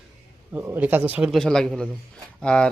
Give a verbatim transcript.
ওই কাজ সকেটগুলো সব লাগিয়ে ফেলে দেবো। আর